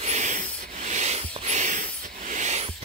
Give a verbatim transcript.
(no speech)